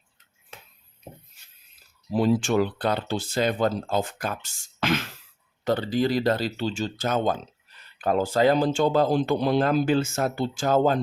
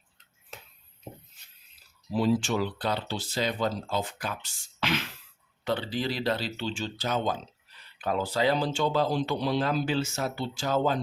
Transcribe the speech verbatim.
muncul kartu Seven of Cups. Terdiri dari tujuh cawan. Kalau saya mencoba untuk mengambil satu cawan